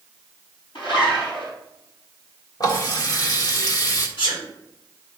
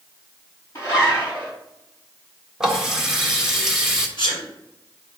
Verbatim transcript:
(no speech)